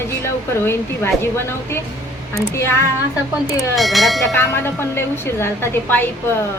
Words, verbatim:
भाजी लवकर होईल ती भाजी बनवते आणि ती असं पण ते घरातल्या कामाला पण लय उशीर झालता ते पाईप